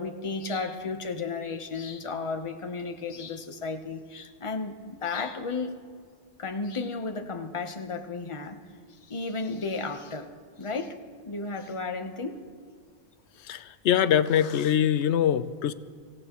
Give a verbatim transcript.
we teach our future generations or we communicate with the society, and that will continue with the compassion that we have even day after, right? Do you have to add anything? Yeah, definitely. You know, to